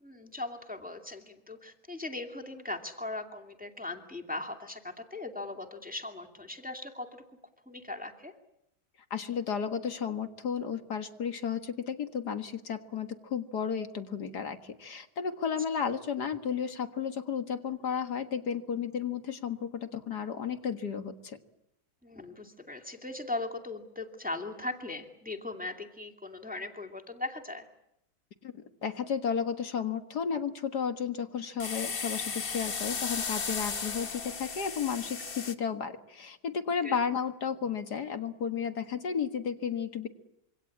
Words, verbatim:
হুম, চমৎকার বলেছেন কিন্তু। তো এই যে দীর্ঘদিন কাজ করা কর্মীদের ক্লান্তি বা হতাশা কাটাতে দলগত যে সমর্থন সেটা আসলে কতটুকু ভূমিকা রাখে? আসলে দলগত সমর্থন ও পারস্পরিক সহযোগিতা কিন্তু মানসিক চাপ কমাতে খুব বড় একটা ভূমিকা রাখে। তবে আচ্ছা। খোলামেলা আলোচনা আর দলীয় সাফল্য যখন উদযাপন করা হয়, দেখবেন কর্মীদের মধ্যে সম্পর্কটা তখন আরো অনেকটা দৃঢ় হচ্ছে। হুম, বুঝতে পেরেছি। তো এই যে দলগত উদ্যোগ চালু থাকলে দীর্ঘমেয়াদে কি কোনো ধরনের পরিবর্তন দেখা যায়? হুম, দেখা যায় দলগত সমর্থন এবং ছোট অর্জন যখন সবাই সবার সাথে শেয়ার করে, তখন কাজের আগ্রহ টিকে থাকে এবং মানসিক স্থিতিটাও বাড়ে। এতে করে ওকে। বার্ন আউটটাও কমে যায় এবং কর্মীরা দেখা যায় নিজেদেরকে নিয়ে একটু